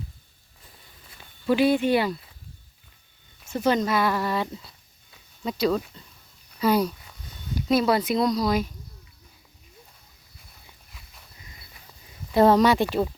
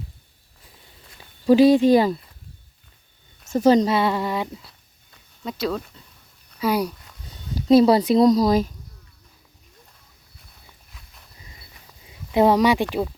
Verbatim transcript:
ผู้ดีเที่ยงสุพรรณพาดมาจุดให้นี่บอลสิงมหอยแต่ว่ามาแต่จุด